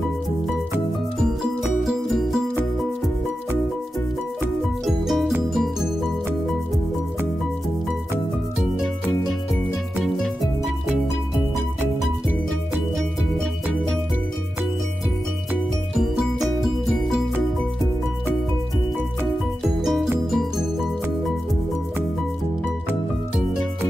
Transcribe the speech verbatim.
(no speech)